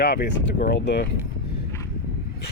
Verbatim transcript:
obvious it's a girl. The